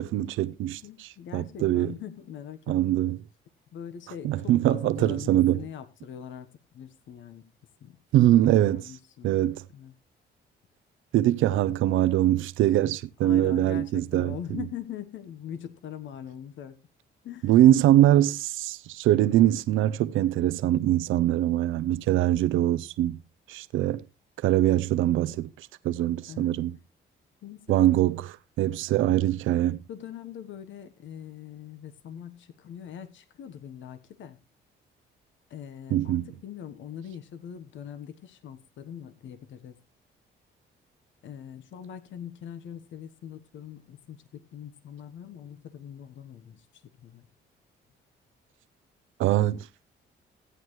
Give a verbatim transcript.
Fotoğrafını çekmiştik. Tatlı bir Gerçekten merak ettim. andı. Böyle şey çok fazla Atarım para sana da. ne yaptırıyorlar artık bilirsin yani kesin Evet, görmüşsündür. evet. Evet. Dedik ya halka mal olmuş diye gerçekten öyle Aynen herkes de gerçekten o artık. vücutlara mal olmuş artık. Bu insanlar s- söylediğin isimler çok enteresan insanlar ama ya. Michelangelo olsun. İşte Caravaggio'dan bahsetmiştik az önce Evet. sanırım. Van Mesela Gogh. Hepsi ayrı hikaye. bu dönemde böyle e, ressamlar çıkmıyor. Eğer çıkıyordur illaki de. Hı E, hı. Artık bilmiyorum onların yaşadığı dönemdeki şansları mı diyebiliriz. E, şu an belki hani Michelangelo seviyesinde atıyorum resim çizebilen insanlar var ama onun kadar ünlü olamıyorlar hiçbir şekilde. Aa,